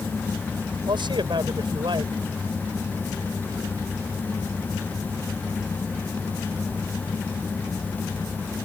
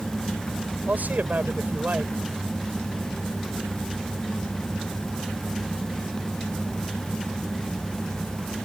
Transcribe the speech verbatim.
I'll see about it if you like.